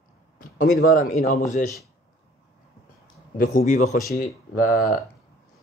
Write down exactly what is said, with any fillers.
امیدوارم این آموزش به خوبی و خوشی و